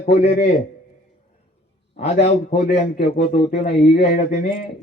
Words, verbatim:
खोले रे ಅದ್ಯಾವ್ದು ಖೋಲೆ ಅಂತ ಕೇಳ್ಕೋತ ಹೋಗ್ತೀವಿ ನಾವು. ಈಗ ಹೇಳ್ತೀನಿ